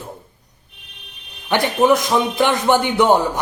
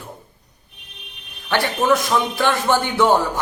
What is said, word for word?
আচ্ছা, কোনো সন্ত্রাসবাদী দল